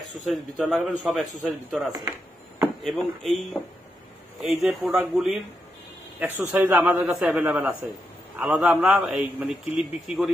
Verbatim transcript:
Exercise ভিতর লাগাবেন, সব এক্সারসাইজ ভিতর আছে। এবং এই এই যে প্রোডাক্টগুলির এক্সারসাইজ আমাদের কাছে অ্যাভেলেবেল আছে। আলাদা আমরা এই মানে ক্লিপ বিক্রি করি।